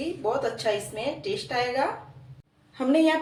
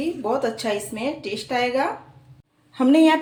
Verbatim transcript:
बहुत अच्छा इसमें टेस्ट आएगा। हमने यहाँ